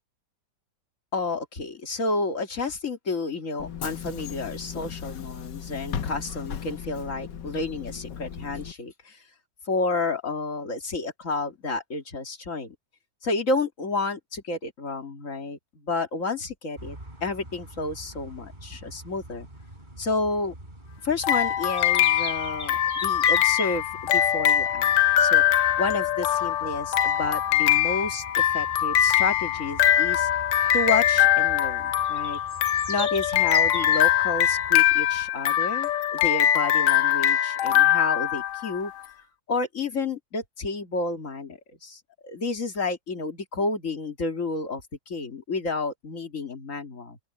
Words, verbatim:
Oh, okay. So adjusting to, you know, unfamiliar social norms and custom can feel like learning a secret handshake for, uh, let's say, a club that you just joined. So you don't want to get it wrong, right? But once you get it, everything flows so much uh, smoother. So first one is uh, the observe before you act. So one of the simplest but the most effective strategies is to watch and learn, right? Notice how the locals greet each other, their body language, and how they cue, or even the table manners. This is like, you know, decoding the rule of the game without needing a manual.